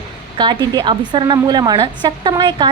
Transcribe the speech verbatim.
കാറ്റിന്റെ അഭിസരണം മൂലമാണ് ശക്തമായ